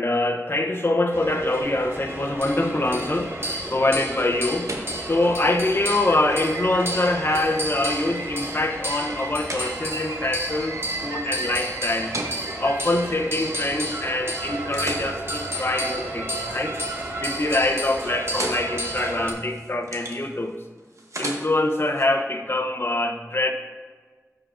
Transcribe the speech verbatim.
Uh, thank you so much for that lovely answer. It was a wonderful answer provided by you. So I believe uh, influencer has a huge impact on our choices in fashion, food and lifestyle, often setting trends and encourage us to try new things, right? With the rise of platforms like Instagram, TikTok and YouTube, influencers have become uh, trend